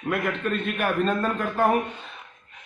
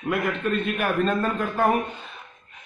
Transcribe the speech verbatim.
मैं गडकरी जी का अभिनंदन करता हूं।